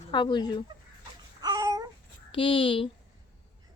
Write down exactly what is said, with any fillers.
আবুজু কি